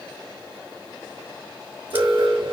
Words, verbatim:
(no speech)